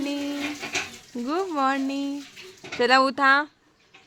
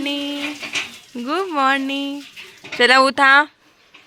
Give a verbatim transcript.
Morning good morning. चला उठा.